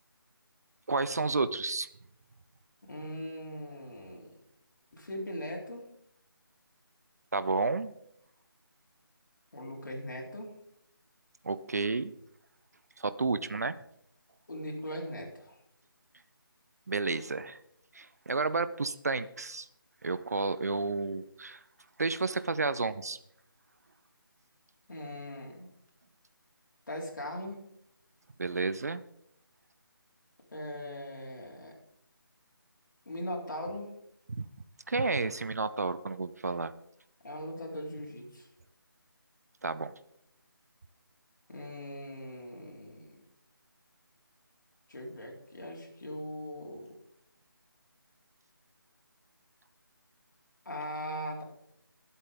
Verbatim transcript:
Quais são os outros? Hum, Felipe Neto, Tá bom? o Lucas Neto, Ok. Falta o último, né? o Nicolas Neto. Beleza. E agora bora pros tanques. Eu, colo, eu deixo você fazer as honras. Hum, Thais Carlos, Beleza? é, Minotauro Quem é esse Minotauro que eu não vou falar? é um lutador de jiu-jitsu. Tá bom. Hum, Deixa eu ver aqui, acho que o. A